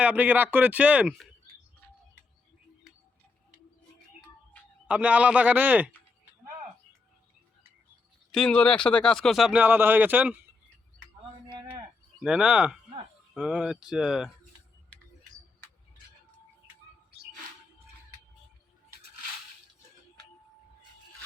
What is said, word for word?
আপনি কি রাগ করেছেন? আপনি আলাদা কেন? তিনজন একসাথে কাজ করছে, আপনি আলাদা হয়ে গেছেন? না, আচ্ছা।